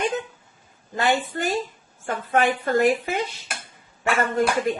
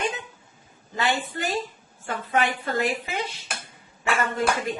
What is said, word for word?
nicely some fried fillet fish that I'm going to be